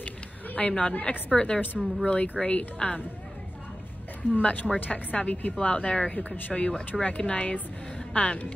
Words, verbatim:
I am not an expert. There are some really great, um, much more tech savvy people out there who can show you what to recognize. Um,